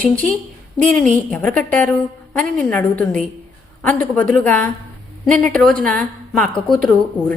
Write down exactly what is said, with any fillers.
చించి దీనిని ఎవరు కట్టారు అని నిన్ను అడుగుతుంది. అందుకు బదులుగా నిన్నటి రోజున మా అక్క కూతురు ఊరి